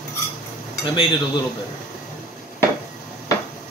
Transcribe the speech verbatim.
I made it a little bitter.